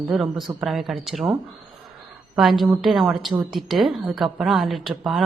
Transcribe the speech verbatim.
வந்து ரொம்ப சூப்பராகவே கிடச்சிரும். இப்போ அஞ்சு முட்டையை நான் உடச்சி ஊற்றிட்டு அதுக்கப்புறம் அரை லிட்டர் பால்